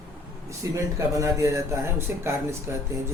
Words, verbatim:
Cement का बना दिया जाता है, उसे कार्निश कहते हैं।